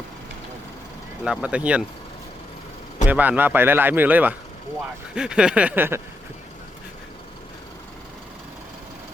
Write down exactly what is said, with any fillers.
รับมาตะเฮียนแม่บ้านว่าไปหลายๆมือเลยป่ะ